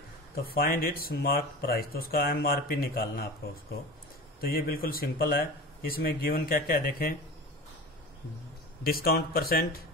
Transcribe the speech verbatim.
तो find its mark price, तो उसका एमआरपी निकालना आपको उसको। तो ये बिल्कुल सिंपल है। इसमें गिवन क्या क्या देखें, डिस्काउंट परसेंट,